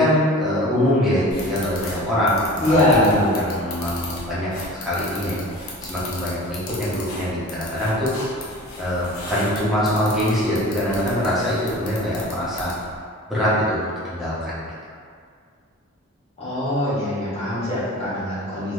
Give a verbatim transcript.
kan uh, umum ya, dilihat oleh banyak orang. Iya. Dan memang banyak sekali ini ya, semakin banyak pengikutnya grupnya gitu. Kadang-kadang tuh uh, bukan cuma soal gengsi ya, kadang-kadang merasa itu kemudian kayak merasa berat itu ditinggalkan. Gitu. Oh iya iya paham sih aku dengan kondisi